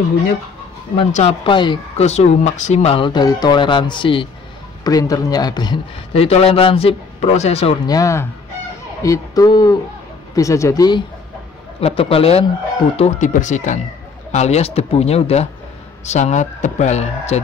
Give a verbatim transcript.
Suhunya mencapai ke suhu maksimal dari toleransi printernya, dari toleransi prosesornya. Itu bisa jadi laptop kalian butuh dibersihkan, alias debunya udah sangat tebal. Jadi